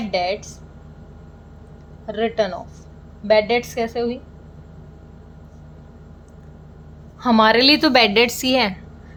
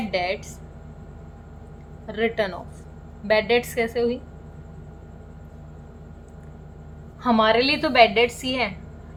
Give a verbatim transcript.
Dates return of. Bad debts कैसे हुई? हमारे लिए तो बैड डेट्स ही है,